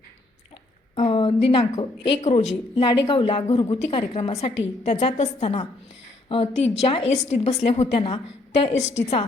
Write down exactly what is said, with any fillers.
दिनांक एक रोजी लाडेगावला घरगुती कार्यक्रमासाठी त्या जात असताना ती ज्या एस टीत बसल्या होत्या ना त्या एस टीचा